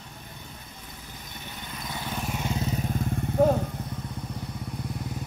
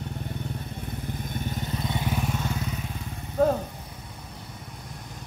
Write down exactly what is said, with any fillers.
(no speech)